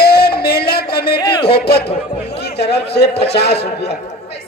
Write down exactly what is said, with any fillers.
मेला committee Bhopat की तरफ से पचास रुपया